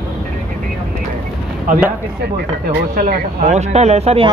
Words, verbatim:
अब यहाँ किससे बोल सकते हैं? हॉस्टल हॉस्टल है सर यहाँ।